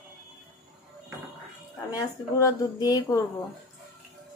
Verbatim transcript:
আমি আজকে গুঁড়া দুধ দিয়েই করব।